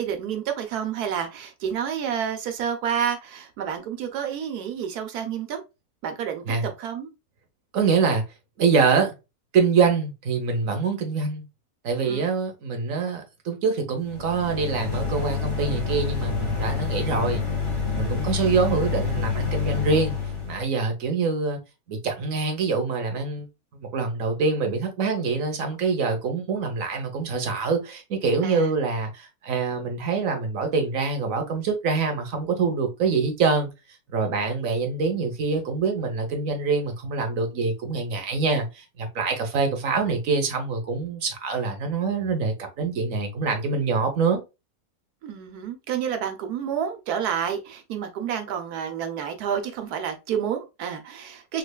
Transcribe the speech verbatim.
ý định nghiêm túc hay không? Hay là chỉ nói, ơ, sơ sơ qua mà bạn cũng chưa có ý nghĩ gì sâu xa nghiêm túc? Bạn có định tiếp À. tục không? Có nghĩa là bây giờ á, kinh doanh thì mình vẫn muốn kinh doanh, tại vì Ừm. á mình á lúc trước thì cũng có đi làm ở cơ quan công ty này kia nhưng mà mình đã đã nghỉ rồi, mình cũng có số vốn và quyết định làm ăn kinh doanh riêng. Mà bây giờ, kiểu như, ơ, bị chặn ngang cái vụ mà làm ăn một lần đầu tiên mình bị thất bát vậy nên xong cái giờ cũng muốn làm lại mà cũng sợ sợ, cái kiểu À. như là, à, mình thấy là mình bỏ tiền ra rồi bỏ công sức ra mà không có thu được cái gì hết trơn. Rồi bạn bè danh tiếng nhiều khi á cũng biết mình là kinh doanh riêng mà không làm được gì cũng ngại ngại nha, gặp lại cà phê cà pháo này kia xong rồi cũng sợ là nó nói nó đề cập đến chuyện này cũng làm cho mình nhột nữa. Ừm hứm, coi như là bạn cũng muốn trở lại, nhưng mà cũng đang còn, à, ngần ngại thôi chứ không phải là chưa muốn. À, cái